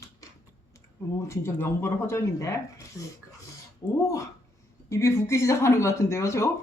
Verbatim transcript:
오, 진짜 명벌 허전인데. 그러니까. 오, 입이 붓기 시작하는 것 같은데요, 저?